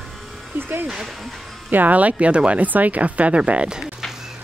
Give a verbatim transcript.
He's getting the other one. Yeah, I like the other one. It's like a feather bed.